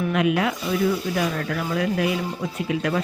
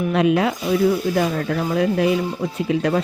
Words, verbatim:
നല്ല ഒരു ഇതാണ് കേട്ടോ. നമ്മൾ എന്തായാലും ഉച്ചക്കലത്തെ